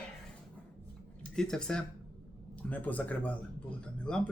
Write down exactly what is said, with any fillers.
І це все ми позакривали. Були там і лампи.